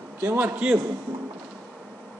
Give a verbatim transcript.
que é um arquivo.